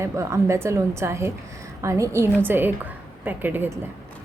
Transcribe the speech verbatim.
आंब्याचं लोणचं आहे आणि इनोचं एक पॅकेट घेतलं आहे.